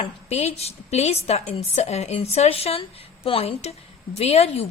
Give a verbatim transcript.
page place the ins uh, insertion point where you